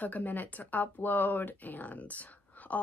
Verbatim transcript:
took a minute to upload and